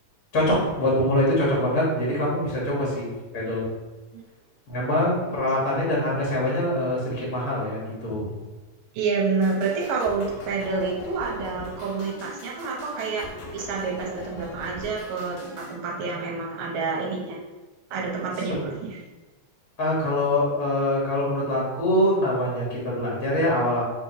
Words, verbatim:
Cocok, buat pemula itu cocok banget, jadi kamu bisa coba sih pedal. Memang peralatannya dan harga sewanya, eee, sedikit mahal ya, gitu. Iya benar, berarti kalau untuk pedal itu ada komunitasnya kah atau kayak bisa bebas datang-datang aja ke tempat-tempat yang emang ada ininya, ada tempat Sebe penyewanya? eee, kalau, eee, kalau menurut aku namanya kita belajar ya awal